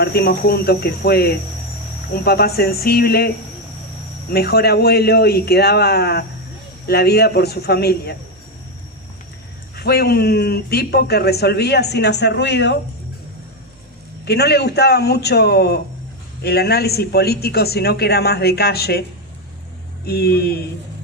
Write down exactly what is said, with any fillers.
Partimos juntos, que fue un papá sensible, mejor abuelo y que daba la vida por su familia. Fue un tipo que resolvía sin hacer ruido, que no le gustaba mucho el análisis político, sino que era más de calle y